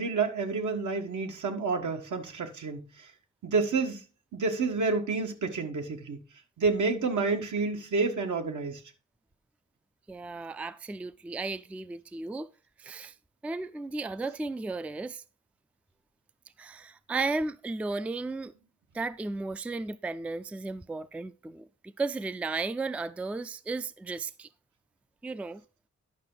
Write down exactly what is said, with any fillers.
every li- everyone's life needs some order, some structuring. This is this is where routines pitch in basically. They make the mind feel safe and organized. Yeah, absolutely. I agree with you. And the other thing here is, I am learning that emotional independence is important too because relying on others is risky, you know.